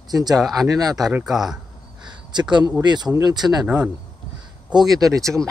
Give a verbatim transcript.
진짜 아니나 다를까 지금 우리 송정천에는 고기들이 지금